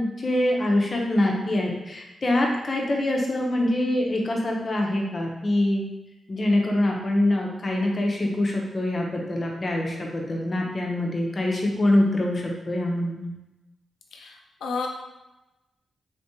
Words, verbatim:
चे आयुष्यात नाती आहेत, त्यात काहीतरी असं म्हणजे एकासारखं आहे का, की जेणेकरून आपण अ, काही ना काही शिकू शकतो ह्याबद्दल, आपल्या आयुष्याबद्दल, नात्यांमध्ये काही शिकवण उतरवू शकतो यामधून? अ,